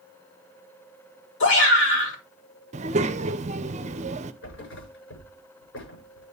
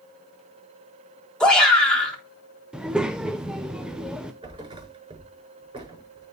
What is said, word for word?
Kuya!